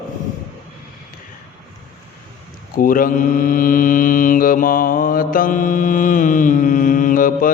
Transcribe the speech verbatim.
कुरंग Matang